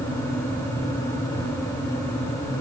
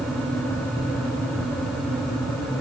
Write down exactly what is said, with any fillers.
(no speech)